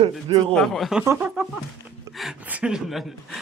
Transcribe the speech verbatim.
Jérôme.